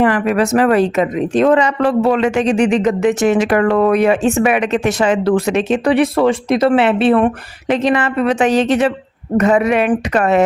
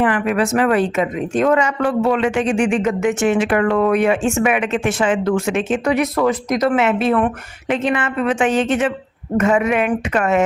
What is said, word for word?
यहाँ पे बस मैं वही कर रही थी। और आप लोग बोल रहे थे कि दीदी गद्दे चेंज कर लो, या इस बेड के थे शायद दूसरे के, तो जी सोचती तो मैं भी हूँ, लेकिन आप ही बताइए कि जब घर रेंट का है